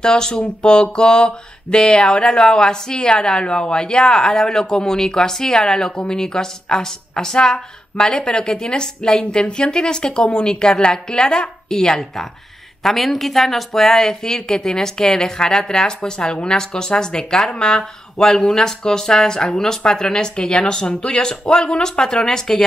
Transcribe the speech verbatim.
un poco de ahora lo hago así, ahora lo hago allá, ahora lo comunico así, ahora lo comunico así, así, ¿vale? Pero que tienes, la intención tienes que comunicarla clara y alta. También quizás nos pueda decir que tienes que dejar atrás pues algunas cosas de karma o algunas cosas, algunos patrones que ya no son tuyos o algunos patrones que ya